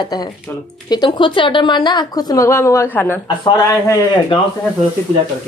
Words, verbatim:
है। चलो फिर तुम खुद से ऑर्डर मारना, खुद से मंगवा मंगवा खाना। सर आए हैं गांव से, है सरस्वती पूजा करके।